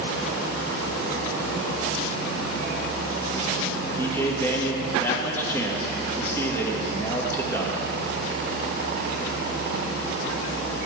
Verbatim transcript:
He gave Danny that much chance to see that he was now to God.